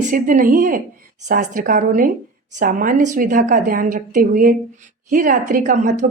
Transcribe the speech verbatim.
सिद्ध नहीं है। शास्त्रकारों ने सामान्य सुविधा का ध्यान रखते हुए ही रात्रि का महत्व